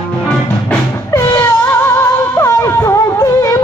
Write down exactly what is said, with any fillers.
(no speech)